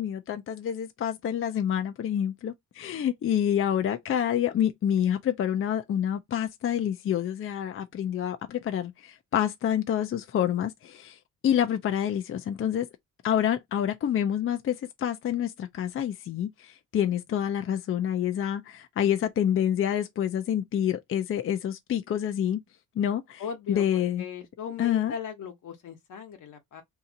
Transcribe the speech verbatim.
comido tantas veces pasta en la semana, por ejemplo, y ahora cada día mi mi hija prepara una una pasta deliciosa, o sea, aprendió a a preparar pasta en todas sus formas y la prepara deliciosa. Entonces, ahora ahora comemos más veces pasta en nuestra casa y sí, tienes toda la razón, hay esa hay esa tendencia después a sentir ese esos picos así, ¿no? Obvio, De porque eso ajá. aumenta la glucosa en sangre, la pasta.